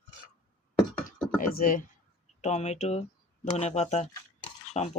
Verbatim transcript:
এই যে টমেটো, ধনেপাতা সম্পূর্ণ